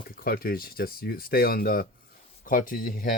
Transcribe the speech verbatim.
cartridge. Just you stay on the cartridge.